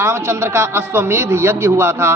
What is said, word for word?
रामचंद्र का अश्वमेध यज्ञ हुआ था।